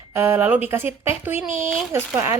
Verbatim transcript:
Uh, lalu dikasih teh tuh ini kesukaan